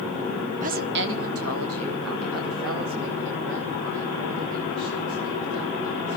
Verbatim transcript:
Hasn't anyone told you about the other fellas living in Red Wine living in shoes like that?